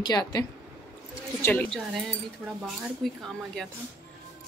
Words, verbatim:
क्या आते हैं तो चलिए जा रहे हैं। अभी थोड़ा बाहर कोई काम आ गया था